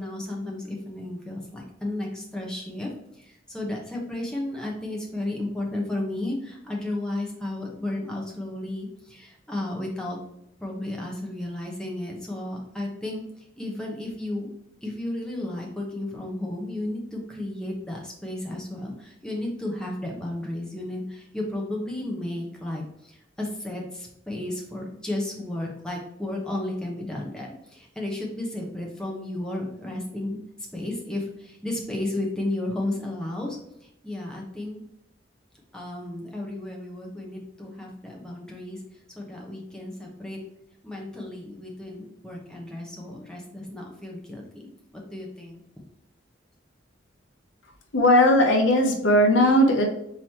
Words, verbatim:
Now sometimes evening feels like an extra shift. So that separation I think is very important for me. Otherwise I would burn out slowly uh, without probably us realizing it. So I think even if you if you really like working from home, you need to create that space as well. You need to have that boundaries. You need you probably make like a set space for just work, like work only can be done there. And it should be separate from your resting space if the space within your homes allows. Yeah, I think um, everywhere we work, we need to have that boundaries so that we can separate mentally between work and rest, so rest does not feel guilty. What do you think? Well, I guess burnout.